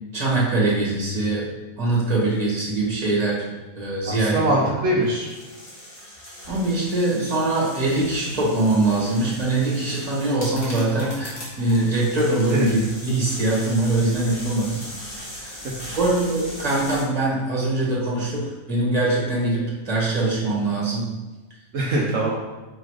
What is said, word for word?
Çanakkale gezisi, Anıtkabir gezisi gibi şeyler, eee, Aslında ziyaret ettim. mantıklıymış. Ama işte sonra elli kişi toplamam lazımmış. Ben elli kişi tanıyor olsam zaten eee, rektör olurum gibi bir hissiyatım var. O yüzden hiç olmadı. Bu arada kankam, ben az önce de konuştuk. Benim gerçekten gidip ders çalışmam lazım. Tamam.